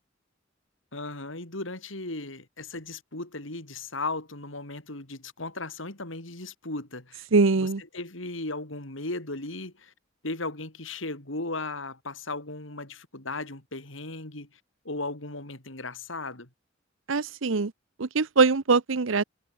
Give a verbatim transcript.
Aham. E durante essa disputa ali de salto, no momento de descontração e também de disputa, Sim. você teve algum medo ali? Teve alguém que chegou a passar alguma dificuldade, um perrengue ou algum momento engraçado? Assim, o que foi um pouco engra